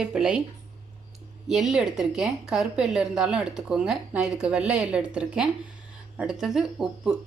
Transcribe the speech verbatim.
வேப்பிலை, எள் எடுத்திருக்கேன். கருப்பு எள் இருந்தாலும் எடுத்துக்கோங்க. நான் இதுக்கு வெள்ளை எள் எடுத்திருக்கேன். அடுத்தது உப்பு.